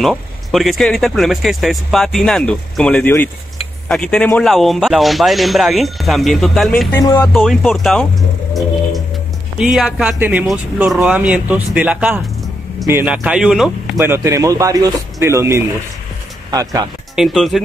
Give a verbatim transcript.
¿no? Porque es que ahorita el problema es que estés patinando, como les digo ahorita. Aquí tenemos la bomba, la bomba del embrague, también totalmente nueva, todo importado. Y acá tenemos los rodamientos de la caja. Miren, acá hay uno, bueno, tenemos varios de los mismos acá. Entonces